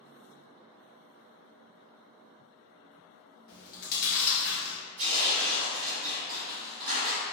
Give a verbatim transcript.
(no speech)